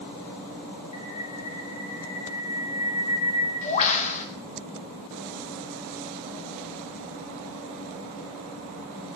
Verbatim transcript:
(no speech)